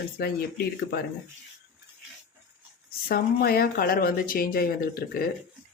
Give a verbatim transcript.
எல்லாம் எப்படி இருக்குது பாருங்கள். செம்மையாக கலர் வந்து சேஞ்ச் ஆகி வந்துக்கிட்டு இருக்கு.